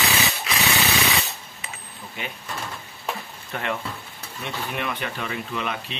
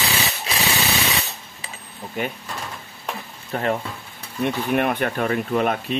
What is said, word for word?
Oke, udah ya. Ini di sini masih ada ring dua lagi.